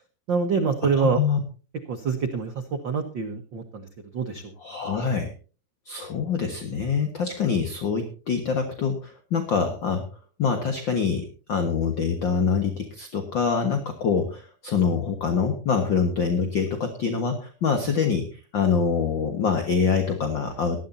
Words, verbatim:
なので、ま、それはああ。結構続けても良さそうかなっていう思ったんですけど、どうでしょう？はい。そうですね。確かにそう言っていただくと、なんか、あ、まあ確かに、あの、データアナリティクスとか、なんかこう、その他の、まあフロントエンド系とかっていうのは、まあすでに、あの、まあ エーアイ とかがあう